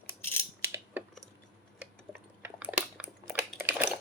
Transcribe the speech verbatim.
(no speech)